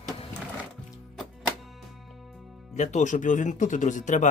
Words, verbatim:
Для того, щоб його вімкнути, друзі, треба